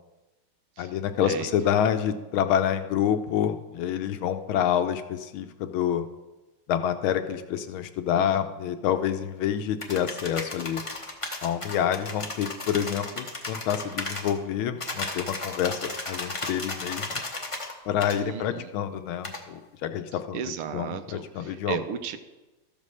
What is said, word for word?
Ali naquela Sei. sociedade, trabalhar em grupo, e aí eles vão pra aula específica do da matéria que eles precisam estudar, e aí talvez em vez de ter acesso ali a uma I A, eles vão ter que, por exemplo, tentar se desenvolver, manter uma conversa ali entre eles mesmos, para irem Uhum. praticando, né, o já que a gente está falando do idioma, Exato. praticando o É, idioma. uti